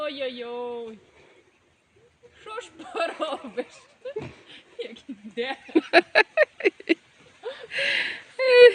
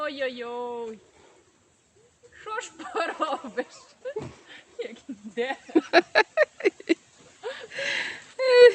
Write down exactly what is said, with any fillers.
Ой-ой-ой. Що ж поробиш? Як іде.